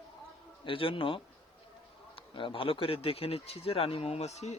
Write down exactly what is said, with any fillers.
এজন্য ভালো করে দেখে নিচ্ছি যে রানী মৌমাছি